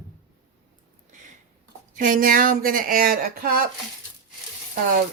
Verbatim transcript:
Okay, now I'm going to add a cup of